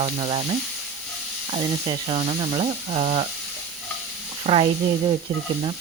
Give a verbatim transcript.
ആവുന്നതാണ്. അതിനുശേഷമാണ് നമ്മൾ ഫ്രൈ ചെയ്ത് വെച്ചിരിക്കുന്ന